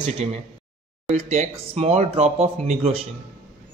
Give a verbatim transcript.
city में will take small drop of निग्रोशिन